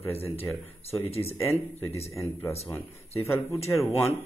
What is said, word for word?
present here. So it is n, so it is n plus one. So if I'll put here one,